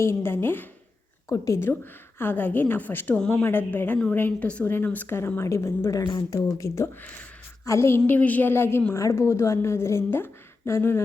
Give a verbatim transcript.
ಇಂದನೇ ಕೊಟ್ಟಿದ್ದರು. ಹಾಗಾಗಿ ನಾವು ಫಸ್ಟು ಹೋಮ ಮಾಡೋದು ಬೇಡ, ನೂರ ಎಂಟು ಸೂರ್ಯ ನಮಸ್ಕಾರ ಮಾಡಿ ಬಂದುಬಿಡೋಣ ಅಂತ ಹೋಗಿದ್ದು. ಅಲ್ಲೇ ಇಂಡಿವಿಜುವಲ್ ಆಗಿ ಮಾಡ್ಬೋದು ಅನ್ನೋದರಿಂದ ನಾನು